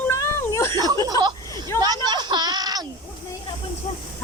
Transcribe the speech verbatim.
Nong, yun. Nong, yung ano? Nong!